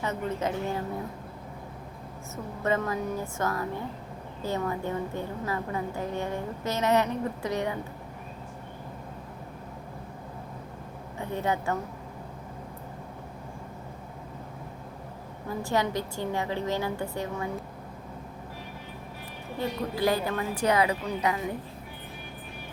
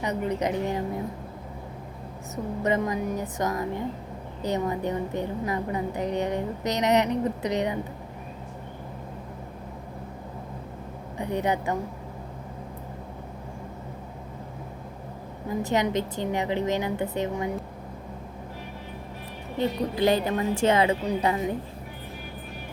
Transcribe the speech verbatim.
ఆ గుడి కాడికి పోయినాం మేము. సుబ్రహ్మణ్య స్వామి ఏమో దేవుని పేరు, నాకు కూడా అంత ఐడియా లేదు, పోయినా కానీ గుర్తు లేదంత. అది రథం మంచిగా అనిపించింది అక్కడికి పోయినంతసేపు. మంచి ఈ కుట్టులు అయితే మంచిగా ఆడుకుంటుంది.